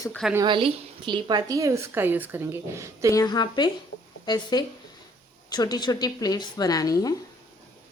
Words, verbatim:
सुखाने वाली क्लिप आती है उसका यूज़ करेंगे। तो यहाँ पे ऐसे छोटी छोटी प्लेट्स बनानी है।